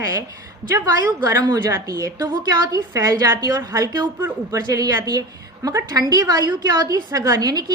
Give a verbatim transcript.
है, जब वायु गर्म हो जाती है तो वो क्या होती है, फैल जाती है और हल्के ऊपर ऊपर चली जाती है। मगर ठंडी वायु क्या होती है, सघन, यानी कि